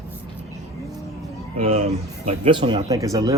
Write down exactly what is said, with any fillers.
Um, like this one, I think is a little